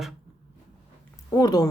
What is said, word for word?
Orada olması